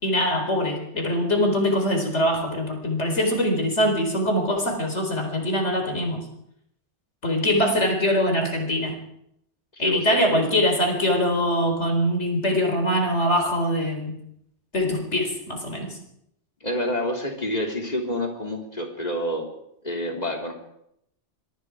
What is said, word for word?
Y nada, pobre, le pregunté un montón de cosas de su trabajo, pero porque me parecía súper interesante y son como cosas que nosotros en Argentina no la tenemos. Porque ¿quién va a ser arqueólogo en Argentina? En Italia cualquiera es arqueólogo con un imperio romano abajo de, de tus pies, más o menos. Es verdad, vos sabés que idioma sí sí conozco mucho, pero eh, bueno, con-